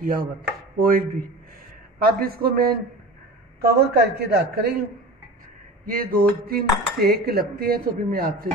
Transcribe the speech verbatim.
यहाँ पर ऑयल भी। अब इसको मैं कवर करके रख रही हूँ, ये दो तीन सेक लगते हैं तो फिर मैं आपसे